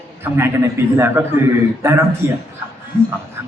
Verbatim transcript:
ทำงานกันในปีที่แล้วก็คือได้รับเกียรติครับ